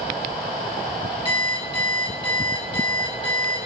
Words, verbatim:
(no speech)